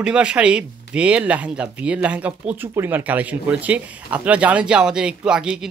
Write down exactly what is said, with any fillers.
পূর্ণিমার শাড়ি বিয়ের লেহেঙ্গা বিয়ের লেহেঙ্গা প্রচুর পরিমাণ কালেকশন করেছি। আপনারা জানেন যে আমাদের একটু আগেই